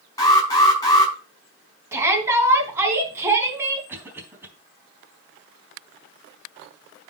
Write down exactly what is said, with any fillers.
ten dollars? Are you kidding me?